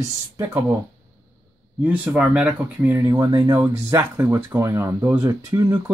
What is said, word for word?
despicable use of our medical community when they know exactly what's going on. Those are two nuclear